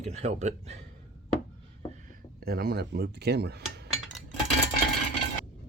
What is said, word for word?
you can help it. And I'm gonna have to move the camera.